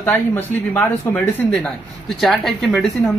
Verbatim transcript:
बताया ये मछली बीमार है, उसको मेडिसिन देना है। तो चार टाइप के मेडिसिन हम